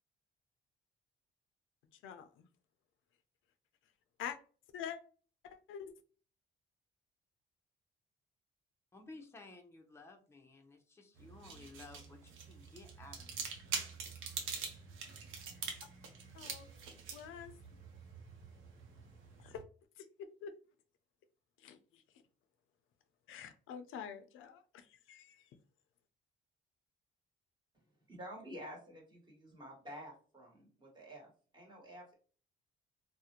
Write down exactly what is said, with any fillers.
अच्छा। Access. Don't be saying you love me, and it's just you only love what you can get out of me. Oh, what? I'm tired, y'all. Don't be asking if you could use my bathroom with the F. Ain't no F.